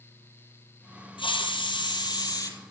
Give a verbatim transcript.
(no speech)